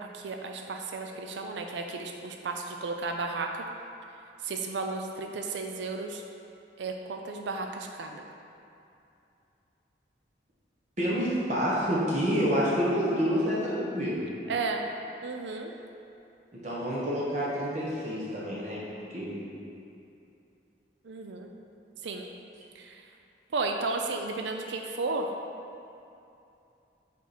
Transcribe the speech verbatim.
aqui as parcelas que eles chamam, né, que é aquele espaço de colocar a barraca. Se esse valor de trinta e seis euros, é quantas barracas cada? Pelo espaço aqui, eu acho que umas duas é tranquilo. É, uhum. Então vamos colocar trinta e seis também, né? Porque... Uhum. Sim. Pô, então assim, dependendo de quem for,